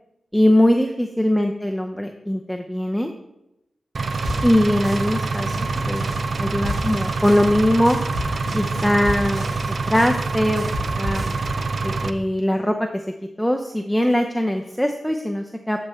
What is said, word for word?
y muy difícilmente el hombre interviene. Y en algunos casos, pues, ayuda como con lo mínimo, quizá el traste o quizá, eh eh, la ropa que se quitó, si bien la echa en el cesto y si no se queda